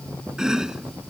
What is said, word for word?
(no speech)